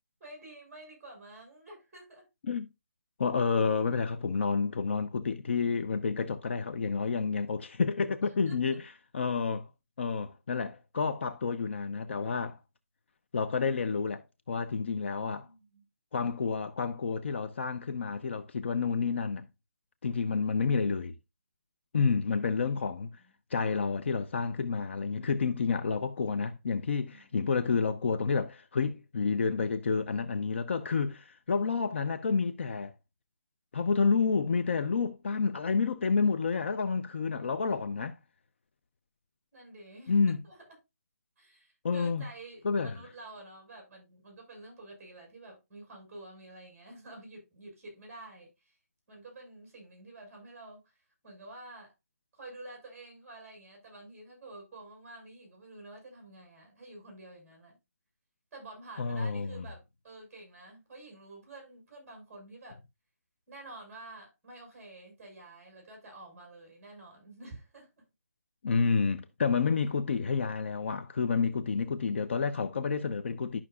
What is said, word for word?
ไม่ดีไม่ดีกว่ามั้ง ว่าเออไม่เป็นไรครับผมนอนผมนอนกุฏิที่มันเป็นกระจกก็ได้ครับอย่างน้อยยังยังโอเคอย่างงี้เออเออนั่นแหละก็ปรับตัวอยู่นานนะแต่ว่าเราก็ได้เรียนรู้แหละว่าจริงๆแล้วอ่ะความกลัวความกลัวที่เราสร้างขึ้นมาที่เราคิดว่านู่นนี่นั่นอ่ะจริงๆมันมันไม่มีอะไรเลยอืมมันเป็นเรื่องของใจเราอะที่เราสร้างขึ้นมาอะไรเงี้ยคือจริงๆอ่ะเราก็กลัวนะอย่างที่หญิงพูดก็คือเรากลัวตรงที่แบบเฮ้ยอยู่ดีเดินไปจะเจออันนั้นอันนี้แล้วก็คือ รอบๆนั้นนะก็มีแต่พระพุทธรูปมีแต่รูปปั้นอะไรไม่รู้เต็มไปหมดเลยอะแล้วตอนกลางคืนอะเราก็หลอนนะนั่นดี อืม เออคือใจก็แบบมนุษย์เราอะเนาะแบบมันมันก็เป็นเรื่องปกติแหละที่แบบมีความกลัวมีอะไรอย่างเงี้ยเราหยุดหยุดคิดไม่ได้มันก็เป็นสิ่งหนึ่งที่แบบทำให้เราเหมือนกับว่าคอยดูแลตัวเองคอยอะไรอย่างเงี้ยแต่บางทีถ้าเกิดว่ากลัวมากๆนี่หญิงก็ไม่รู้นะว่าจะทำไงอะถ้าอยู่คนเดียวอย่างนั้นอะแต่บอลผ่าเนมาได้นี่คือออแบบเออเก่งนะเพราะหญิงรู้เพื่อนเพื่อนบางคนที่แบบแน่นอนว่าไม่โอเคจะย้ายแล้วก็จะออกมาเลยแน่นอน อืมแต่มันไม่มีกุฏิให้ย้ายแล้วอะคือมันมีกุฏินี่กุฏิเดียวตอนแรกเขาก็ไม่ได้เสนอเป็นกุฏิ